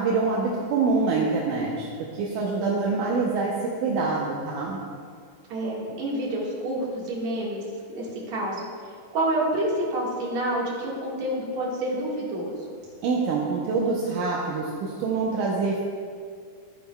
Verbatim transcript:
Virou um hábito comum na internet, porque isso ajuda a normalizar esse cuidado, tá? É, em vídeos curtos e memes, nesse caso, qual é o principal sinal de que o conteúdo pode ser duvidoso? Então, conteúdos rápidos costumam trazer